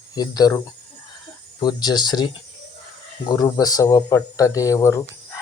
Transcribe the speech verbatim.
ಇದ್ದರು. ಪೂಜ್ಯ ಶ್ರೀ ಗುರುಬಸವ ಪಟ್ಟದೇವರು